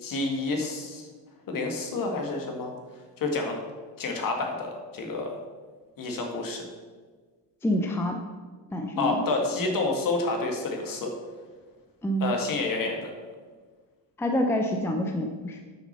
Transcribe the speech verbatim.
G 一零四还是什么，就是讲警察版的这个医生故事。警察版是啊，的机动搜查队四零四，呃，星野源演的。他大概是讲的什么故事？